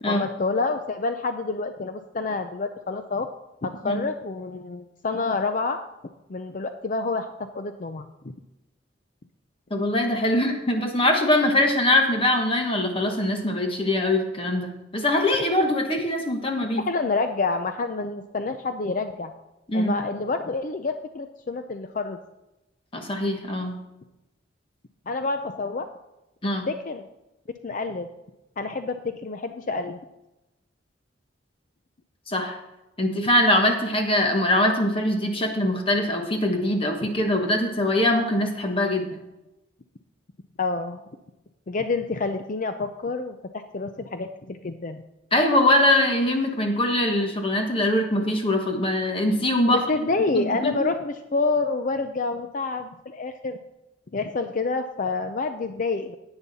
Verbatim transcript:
وعملته وسايباه لحد دلوقتي. انا بص انا دلوقتي خلاص اهو هتخرج وسنه رابعه من دلوقتي بقى هو حتى في اوضه نومها. طب والله ده حلو. بس ما اعرفش بقى المفارش هنعرف نبيع اونلاين ولا خلاص الناس ما بقتش ليها قوي في الكلام ده، بس هتلاقي برضه هتلاقي في ناس مهتمه بيه. احنا نرجع ما حد ما نستناش حد يرجع. ما اللي برضه ايه اللي جاب فكره شنط اللي خرج. اه صحيح. اه انا بعرف اصور اه افتكر مش نقلد. انا احب ابتكر ما احبش اقلد. صح. انت فعلا لو عملتي حاجه لو عملتي المفارش دي بشكل مختلف او في تجديد او في كده وبداتي تسويها ممكن الناس تحبها جدا. اه بجد انت خلتيني افكر وفتحتي راسي بحاجات كتير جدا. ايوه ولا يهمك من كل الشغلانات اللي قالوا لك مفيش ورفض ما انسيهم بقى. بس ازاي انا بروح مشوار وبرجع وتعب في الاخر يحصل كده فالواحد بيتضايق.